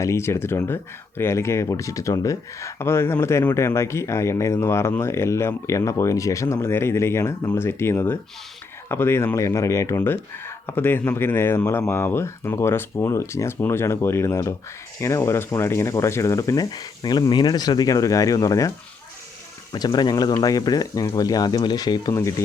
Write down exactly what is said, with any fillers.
അലിയിച്ചെടുത്തിട്ടുണ്ട്, ഒരു ഏലക്കയൊക്കെ പൊട്ടിച്ചിട്ടിട്ടുണ്ട്. അപ്പോൾ അതായത് നമ്മൾ തേൻമുട്ട ഉണ്ടാക്കി ആ എണ്ണയിൽ നിന്ന് വറന്ന് എല്ലാം എണ്ണ പോയതിന് ശേഷം നമ്മൾ നേരെ ഇതിലേക്കാണ് നമ്മൾ സെറ്റ് ചെയ്യുന്നത്. അപ്പോൾ ഇതേ നമ്മൾ എണ്ണ റെഡി ആയിട്ടുണ്ട്. അപ്പോൾ ഇതേ നമുക്കിനി നേരെ നമ്മളെ മാവ് നമുക്ക് ഓരോ സ്പൂൺ വെച്ച് ഞാൻ സ്പൂൺ വെച്ചാണ് കോരിയിടുന്നത് കേട്ടോ. ഇങ്ങനെ ഓരോ സ്പൂണായിട്ട് ഇങ്ങനെ കുറേശ്ശെ ഇടുന്നുണ്ട്. പിന്നെ നിങ്ങൾ മെയിനായിട്ട് ശ്രദ്ധിക്കേണ്ട ഒരു കാര്യം എന്ന് പറഞ്ഞാൽ മച്ചമ്പര ഞങ്ങളിത് ഉണ്ടാക്കിയപ്പോൾ ഞങ്ങൾക്ക് വലിയ ആദ്യം വലിയ ഷേപ്പൊന്നും കിട്ടി